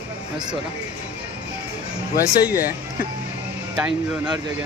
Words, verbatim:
मस्त हो रहा, वैसे ही है टाइम जोन हर जगह।